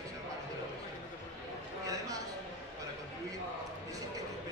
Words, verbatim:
Y además, para concluir, decir que